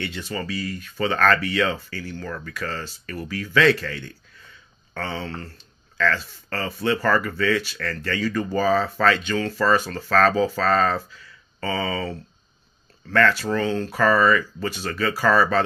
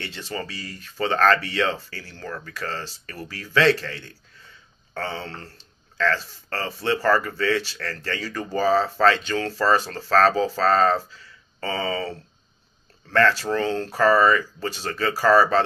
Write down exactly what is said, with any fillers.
it just won't be for the I B F anymore because it will be vacated. Um, as uh, Filip Hrgović and Daniel Dubois fight June first on the five oh five um, Matchroom card, which is a good card by